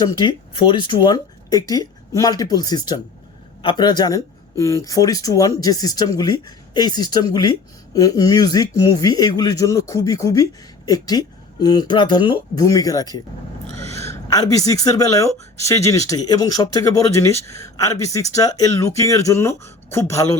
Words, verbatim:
সিস্টেমটি four is to one একটি multiple system. আপনারা জানেন ফোর ইস টু ওয়ান যে সিস্টেমগুলি, এই সিস্টেমগুলি মিউজিক, মুভি এইগুলির জন্য খুবই খুবই একটি প্রাধান্য ভূমিকা রাখে। আরবি সিক্সের বেলায়ও সেই জিনিসটাই, এবং সবথেকে বড় জিনিস আরবি সিক্সটা এর লুকিংয়ের জন্য খুব ভালো